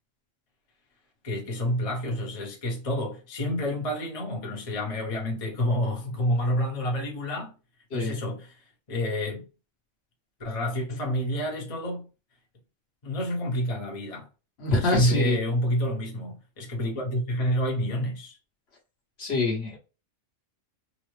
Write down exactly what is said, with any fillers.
que, que son plagios, o sea, es que es todo. Siempre hay un padrino, aunque no se llame obviamente como, como Marlon Brando en la película, pues Sí. eso, eh, las relaciones familiares, todo, no se complica la vida. Es Ah, siempre sí, un poquito lo mismo. Es que películas de este género hay millones. sí.